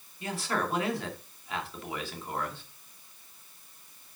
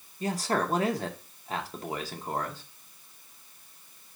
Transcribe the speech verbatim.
"Yes, sir, what is it?" asked the boys in chorus.